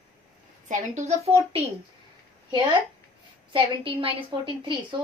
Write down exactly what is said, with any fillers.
seven twos are fourteen. Here seventeen minus fourteen, three. So